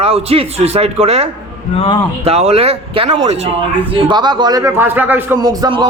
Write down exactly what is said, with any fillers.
করা উচিত সুইসাইড করে? তাহলে কেন মরেছে? বাবা গলে पे फांस लगा, इसको मोक्सम